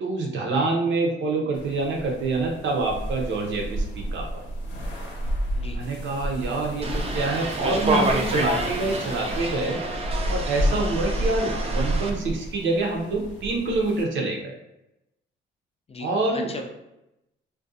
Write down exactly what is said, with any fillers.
तो उस ढलान में फ़ॉलो करते जाना, करते जाना तब आपका जॉर्ज एविस पीक आ पाया। जी। मैंने कहा यार ये तो क्या है और इसको हम एक्सटेंड चढ़ाते गए, चढ़ाते गए और ऐसा हुआ कि यार वन पॉइंट सिक्स की जगह हम लोग तीन किलोमीटर चले गए जी, और अच्छा।